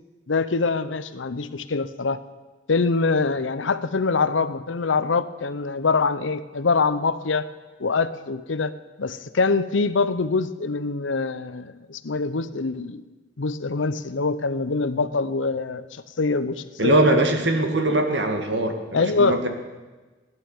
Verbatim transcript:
ده كده ماشي، ما عنديش مشكله الصراحه. فيلم يعني حتى فيلم العراب، فيلم العراب كان عباره عن ايه؟ عباره عن مافيا وقتل وكده، بس كان في برضه جزء من آه، اسمه ايه ده، جزء جزء رومانسي اللي هو كان ما بين البطل وشخصيه اللي هو وشخصيه. ما يبقاش الفيلم كله مبني على الحوار، ما يبقاش كله ايوه، مبني